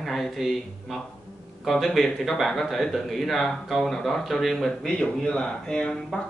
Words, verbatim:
Này thì một. Còn tiếng Việt thì các bạn có thể tự nghĩ ra câu nào đó cho riêng mình. Ví dụ như là em bắt